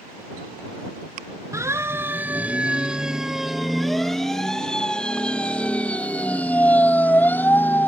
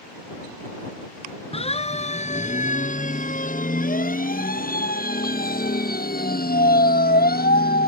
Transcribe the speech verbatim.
(no speech)